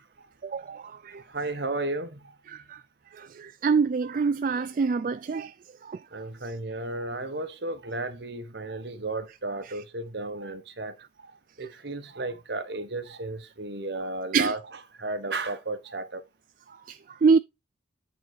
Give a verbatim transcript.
Hi, how are you? I'm great. Thanks for asking. How about you? I'm fine here. I was so glad we finally got uh, to sit down and chat. It feels like uh, ages since we uh, last had a proper chat up. Me